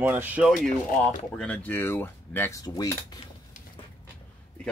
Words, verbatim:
I want to show you off what we're going to do next week.